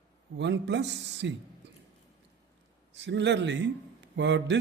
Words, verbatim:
one plus C. Similarly, for this